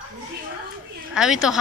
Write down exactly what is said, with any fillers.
अभी तो